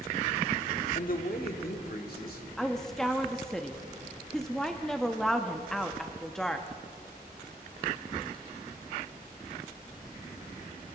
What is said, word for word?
And the way you do greases? I will scour the city. His wife never allowed him out after dark.